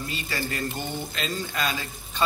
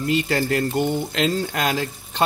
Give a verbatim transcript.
meet and then go in and